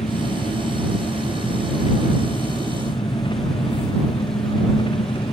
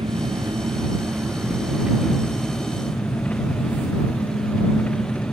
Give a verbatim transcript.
(no speech)